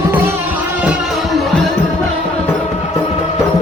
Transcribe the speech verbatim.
(no speech)